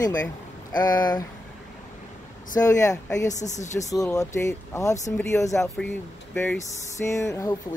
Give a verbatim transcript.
Anyway, uh, so yeah, I guess this is just a little update. I'll have some videos out for you very soon, hopefully.